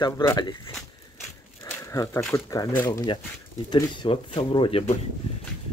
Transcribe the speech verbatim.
собрались. Вот так вот камера у меня не трясется вроде бы.